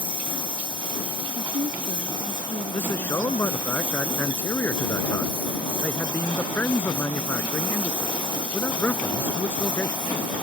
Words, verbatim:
This is shown by the fact that anterior to that time, they had been the friends of manufacturing industry, without reference to its location.